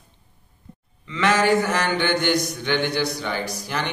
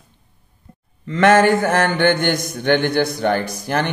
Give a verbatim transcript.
marriage and religious rites यानी